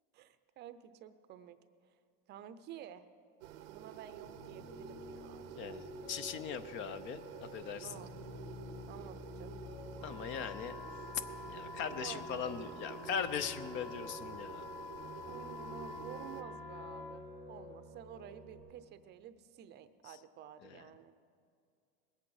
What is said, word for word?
Kanki çok komik. Kanki. Buna ben yok diyebilirim ya. Yani çişini yapıyor abi. Affedersin. Anlatacağım. Ama yani ya kardeşim falan diyor. Ya kardeşim be diyorsun ya. Olmaz be abi. Olmaz. Sen orayı bir peçeteyle bir sil hadi bari yani.